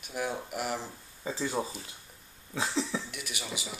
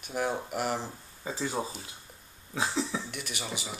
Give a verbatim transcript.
Terwijl... Um, het is al goed. Dit is alles wat